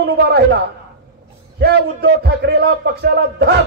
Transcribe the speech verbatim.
उभा राहिला. ह्या उद्धव ठाकरेला पक्षाला दहा